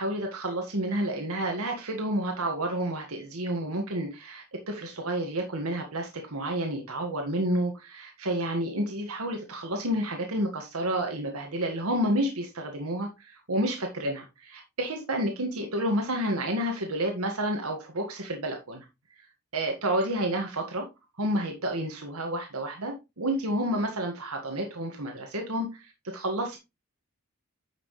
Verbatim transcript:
حاولي تتخلّصي منها لإنها لا هتفيدهم وهتعوّرهم وهتأذيهم، وممكن الطفل الصغير ياكل منها بلاستيك معيّن يتعوّر منّه، فيعني أنتِ تحاولي تتخلّصي من الحاجات المكسّرة المبهدلة اللي هم مش بيستخدموها ومش فاكرينها، بحيث بقى إنِّك أنتِ تقولي لهم مثلًا هنعينها في دولاب مثلًا أو في box في البلكونة. آآ تقعدي عايناها فترة، هم هيبدأوا ينسوها واحدة، واحدة، وأنتِ وهُم مثلًا في حضانتهم، في مدرستهم، تتخلّصي